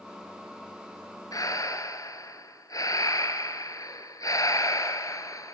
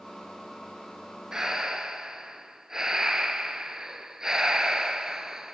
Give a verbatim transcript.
(no speech)